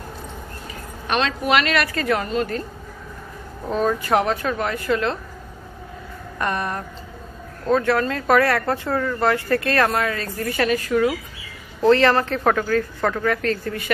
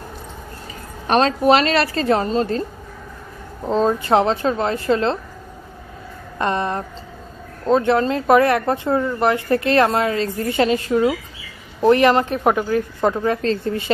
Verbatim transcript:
আমার পুয়ানের আজকে জন্মদিন, ওর ছ বছর বয়স হলো। ওর জন্মের পরে এক বছর বয়স থেকেই আমার এক্সিবিশনের শুরু। ওই আমাকে ফটোগ্রাফি ফটোগ্রাফি এক্সিবিশন